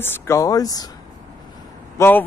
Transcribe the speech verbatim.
Guys, well,